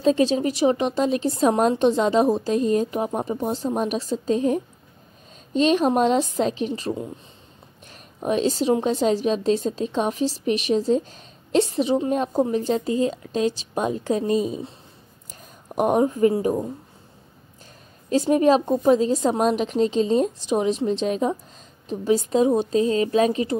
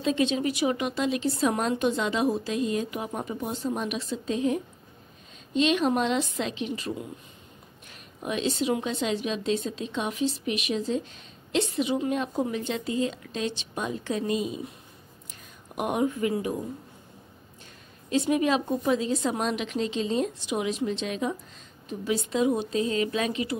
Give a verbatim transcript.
तो किचन भी छोटा होता है लेकिन सामान तो ज़्यादा होता ही है, तो आप वहाँ पे बहुत सामान रख सकते हैं। ये हमारा सेकंड रूम, और इस रूम का साइज़ भी आप देख सकते हैं, काफ़ी स्पेशियस है। इस रूम में आपको मिल जाती है अटैच बालकनी और विंडो। इसमें भी आपको ऊपर देखिए सामान रखने के लिए स्टोरेज मिल जाएगा। तो बिस्तर होते हैं, ब्लैंकेट